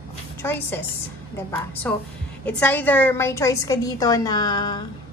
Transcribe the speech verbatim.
choices, diba? So, it's either may choice ka dito na